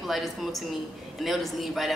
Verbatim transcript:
Like, just come up to me and they'll just leave right